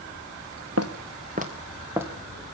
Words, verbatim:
(no speech)